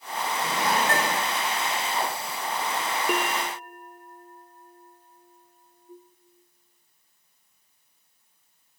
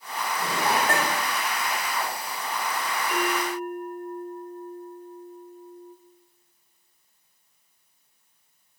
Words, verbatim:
(no speech)